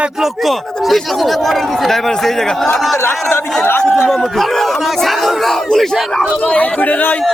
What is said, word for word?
এক লক্ষ ড্রাইভার সেই জায়গা